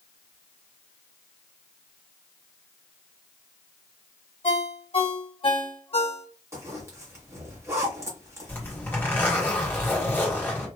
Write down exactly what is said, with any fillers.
(no speech)